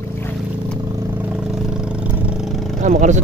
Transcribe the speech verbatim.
Ah, makalusot